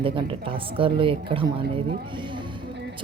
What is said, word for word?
ఎందుకంటే టస్కర్లో ఎక్కడం అనేది